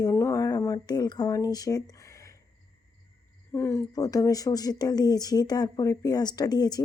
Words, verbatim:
জন্য। আর আমার তেল খাওয়া নিষেধ। হুম প্রথমে সরষের তেল দিয়েছি, তারপরে পেঁয়াজটা দিয়েছি।